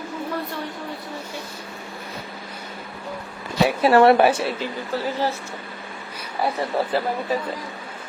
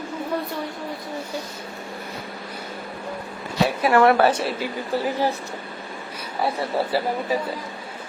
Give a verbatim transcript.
দেখেন আমার বাসায় ডিগ্রি করে আসতো, আচ্ছা দরজা ভাঙতে যায়।